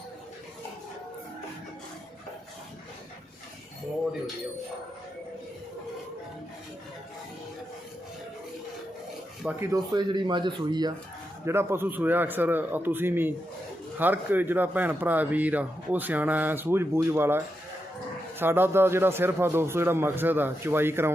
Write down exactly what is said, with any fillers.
摸溜溜। ਬਾਕੀ ਦੋਸਤੋ ਇਹ ਜਿਹੜੀ ਮੱਝ ਸੂਈ ਆ, ਜਿਹੜਾ ਪਸ਼ੂ ਸੂਇਆ ਅਕਸਰ ਤੁਸੀਂ ਵੀ ਹਰ ਇੱਕ ਜਿਹੜਾ ਭੈਣ ਭਰਾ ਵੀਰ ਆ ਉਹ ਸਿਆਣਾ ਹੈ, ਸੂਝ ਬੂਝ ਵਾਲਾ। ਸਾਡਾ ਤਾਂ ਜਿਹੜਾ ਸਿਰਫ ਆ ਦੋਸਤੋ ਜਿਹੜਾ ਮਕਸਦ ਆ ਚਵਾਈ ਕਰਾਉਣਾ।